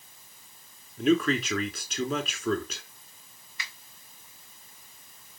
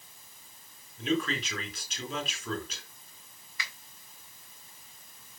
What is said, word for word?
A new creature eats too much fruit.